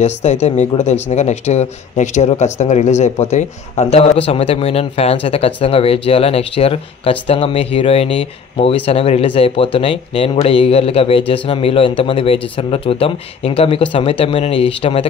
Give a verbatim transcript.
చేస్తే అయితే మీకు కూడా తెలిసిందిగా నెక్స్ట్ నెక్స్ట్ ఇయర్ ఖచ్చితంగా రిలీజ్ అయిపోతాయి. అంతవరకు సంయుక్త మీనన్ ఫ్యాన్స్ అయితే ఖచ్చితంగా వెయిట్ చేయాలి. నెక్స్ట్ ఇయర్ ఖచ్చితంగా మీ హీరోయిన్ మూవీస్ అనేవి రిలీజ్ అయిపోతున్నాయి. నేను కూడా ఈగర్లీగా వెయిట్ చేస్తున్నా. మీలో ఎంతమంది వెయిట్ చేస్తున్నారో చూద్దాం. ఇంకా మీకు సంయుక్త మీనన్ ఇష్టం అయితే